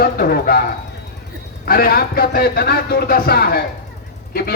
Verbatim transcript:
होगा। अरे आपका तो इतना दुर्दशा है